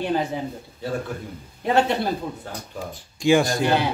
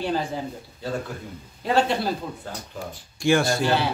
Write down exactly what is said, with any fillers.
ये ना जान बेटे ये रख कर ये रख कर मैं फूल क्या